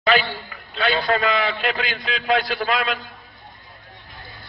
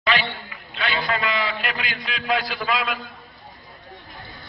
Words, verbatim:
Clayton from uh, Camperdown in third place at the moment.